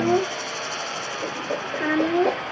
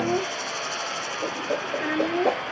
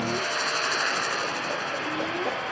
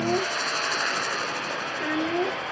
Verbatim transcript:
Anne